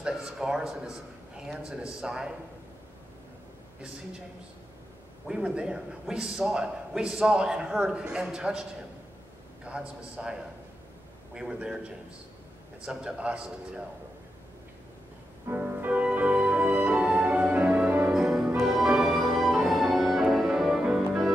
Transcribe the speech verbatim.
That scars in his hands and his side. You see, James? We were there. We saw it. We saw and heard and touched him. God's Messiah. We were there, James. It's up to us to tell.